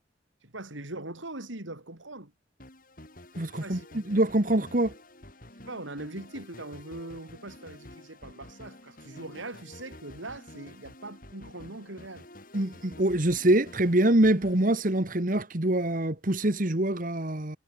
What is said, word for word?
Je sais pas, c'est les joueurs entre eux aussi, ils doivent comprendre. Ils doivent, comprendre... Si... ils doivent comprendre quoi? Je sais pas, on a un objectif, là, on veut, on veut pas se faire utiliser par le Barça. Quand tu joues au Real, tu sais que là, il n'y a pas plus grand nom que le Real. Oh, je sais, très bien, mais pour moi, c'est l'entraîneur qui doit pousser ses joueurs à,